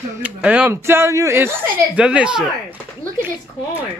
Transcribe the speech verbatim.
And I'm telling you, it's look delicious. Corn. Look at this corn.